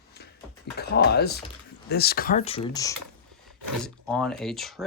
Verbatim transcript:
because this cartridge is on a tray.